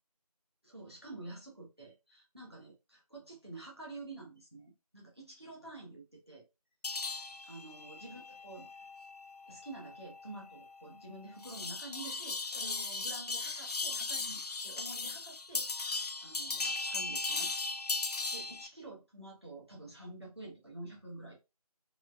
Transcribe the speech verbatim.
そう、しかも安くって、なんかね、こっちってね、量り売りなんですね。なんかいちキロ単位で売ってて、あの、自分でこう、好きなだけトマトをこう自分で袋の中に入れて、それをグラムで測って、測りで重りで測って、あの、買うんですね。で、いちキロトマト多分さんびゃくえんとかよんひゃくえんぐらい。